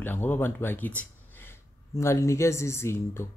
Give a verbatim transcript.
ngoba abantu bakithi ngalinikeza izinto